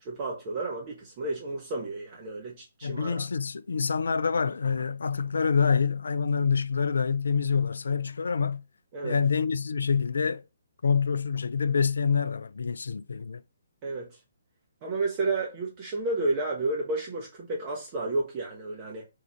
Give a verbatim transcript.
çöpe atıyorlar ama bir kısmı da hiç umursamıyor yani öyle ç- Ya çimara. bilinçli insanlar da var. E, atıkları dahil, hayvanların dışkıları dahil temizliyorlar, sahip çıkıyorlar ama yani Evet, dengesiz bir şekilde, kontrolsüz bir şekilde besleyenler de var, bilinçsiz bir şekilde. evet. Ama mesela yurt dışında da öyle abi. Öyle başıboş köpek asla yok yani öyle hani.